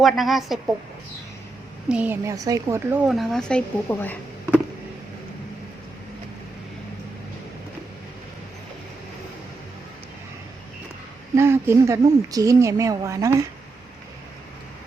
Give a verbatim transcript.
ขวดนะคะใส่ปุกนี่เห็นไหมใส่ขวดโล่นะคะใส่ปุกเอาไว้น่ากินกับนุ่มจีนใหญ่แมวหวานนะคะ